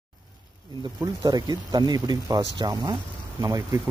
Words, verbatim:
இந்த புல் தரைக்கு தண்ணி இப்படி பாய்ச்சாமல் நம்ம இப்படி